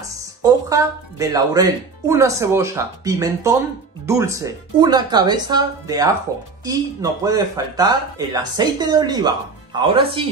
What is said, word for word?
hoja de laurel, una cebolla, pimentón dulce, una cabeza de ajo y no puede faltar el aceite de oliva. Ahora sí.